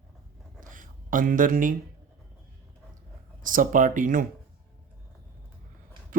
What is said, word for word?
અંદરની સપાટીનું